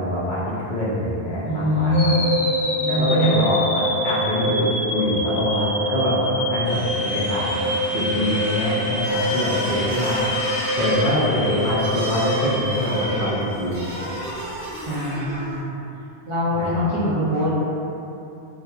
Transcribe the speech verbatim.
ประมาณที่เพื่อนแต่บางวันแล้วก็ยังรอการไปดูดูอยู่ตลอดก็แบบการจัดเวลาจุดนี้เนี่ยนะครับที่เราเจอมาเจอว่าเราเจอมาเจอว่าเราเจอเราเราเราเราความคิดของคุณ